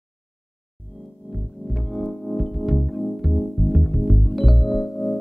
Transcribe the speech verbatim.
(no speech)